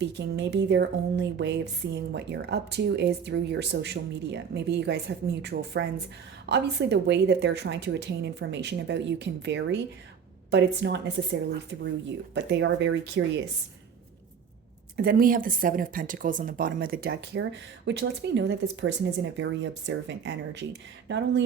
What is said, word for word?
speaking. Maybe their only way of seeing what you're up to is through your social media. Maybe you guys have mutual friends. Obviously, the way that they're trying to attain information about you can vary, but it's not necessarily through you, but they are very curious. Then we have the Seven of Pentacles on the bottom of the deck here, which lets me know that this person is in a very observant energy. Not only